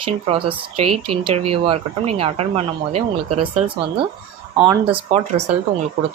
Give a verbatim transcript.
process straight இன்டர்வியூவாக இருக்கட்டும், நீங்கள் attend பண்ணும் போதே உங்களுக்கு ரிசல்ட்ஸ் வந்து ஆன் த ஸ்பாட் ரிசல்ட் உங்களுக்கு கொடுத்து